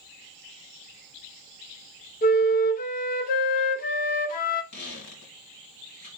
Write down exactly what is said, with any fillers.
(no speech)